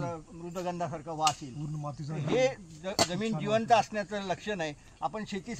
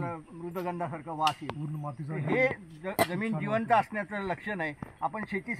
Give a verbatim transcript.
मृदगंधासारखं वास येईल. पूर्ण मातीचा हे जमीन जिवंत असण्याचं लक्षण आहे. आपण शेती